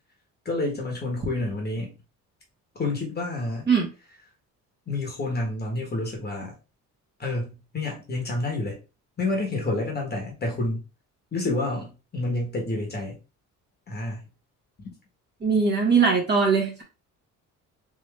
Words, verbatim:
ก็เลยจะมาชวนคุยหน่อยวันนี้คุณคิดว่ามีโคนันตอนที่คุณรู้สึกว่าเออเนี่ยยังจำได้อยู่เลยไม่ว่าด้วยเหตุผลอะไรก็ตามแต่แต่คุณรู้สึกว่ามันยังติดอยู่ในใจอ่ามีนะมีหลายตอนเลย